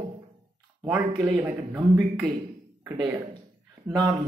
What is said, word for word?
வாழ்க்கையில எனக்கு நம்பிக்கை கிடையாது. நான்